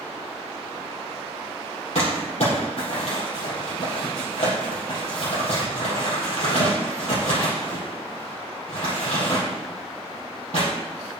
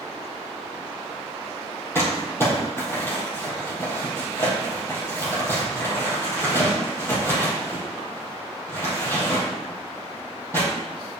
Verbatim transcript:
(no speech)